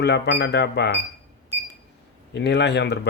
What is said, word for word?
delapan ada apa? Inilah yang terbaik.